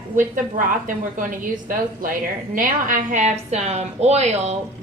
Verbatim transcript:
with the broth, and we're going to use those later. Now I have some oil